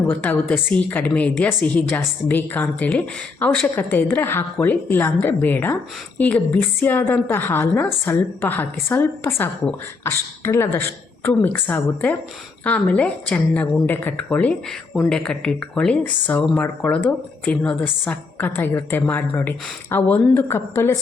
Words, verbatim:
ಗೊತ್ತಾಗುತ್ತೆ ಸಿಹಿ ಕಡಿಮೆ ಇದೆಯಾ, ಸಿಹಿ ಜಾಸ್ತಿ ಬೇಕಾ ಅಂತೇಳಿ. ಅವಶ್ಯಕತೆ ಇದ್ದರೆ ಹಾಕ್ಕೊಳ್ಳಿ, ಇಲ್ಲಾಂದರೆ ಬೇಡ. ಈಗ ಬಿಸಿಯಾದಂಥ ಹಾಲನ್ನ ಸ್ವಲ್ಪ ಹಾಕಿ, ಸ್ವಲ್ಪ ಸಾಕು, ಅಷ್ಟರಲ್ಲದಷ್ಟು ಮಿಕ್ಸ್ ಆಗುತ್ತೆ. ಆಮೇಲೆ ಚೆನ್ನಾಗಿ ಉಂಡೆ ಕಟ್ಕೊಳ್ಳಿ, ಉಂಡೆ ಕಟ್ಟಿಟ್ಕೊಳ್ಳಿ, ಸರ್ವ್ ಮಾಡ್ಕೊಳ್ಳೋದು, ತಿನ್ನೋದು ಸಖತ್ತಾಗಿರುತ್ತೆ. ಮಾಡಿ ನೋಡಿ. ಆ ಒಂದು ಕಪ್ಪಲ್ಲೇ